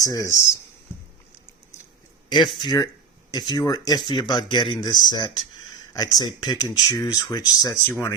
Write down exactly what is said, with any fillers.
is if you're if you were iffy about getting this set, I'd say pick and choose which sets you want to